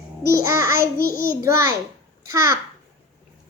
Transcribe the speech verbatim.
D R I V E drive ขับ